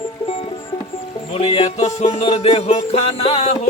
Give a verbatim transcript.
বলি এত সুন্দর দেহ খানা